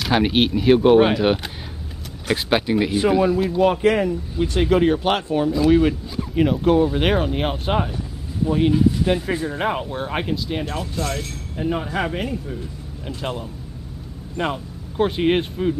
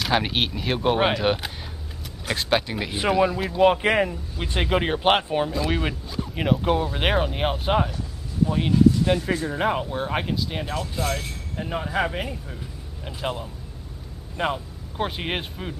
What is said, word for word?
time to eat, and he'll go right. into expecting that he's. So been... when we'd walk in, we'd say, "Go to your platform," and we would, you know, go over there on the outside. Well, he then figured it out where I can stand outside and not have any food and tell him. Now, of course, he is food